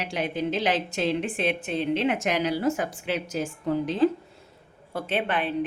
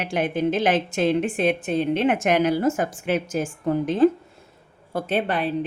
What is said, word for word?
అట్లయితే లైక్ చేయండి, షేర్ చేయండి, నా ఛానల్ను సబ్స్క్రైబ్ చేసుకోండి. ఓకే, బాయ్ అండి.